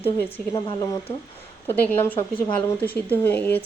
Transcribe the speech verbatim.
সিদ্ধ হয়েছে কিনা ভালো মতো। তো দেখলাম সব কিছু ভালো মতো সিদ্ধ হয়ে গিয়েছে।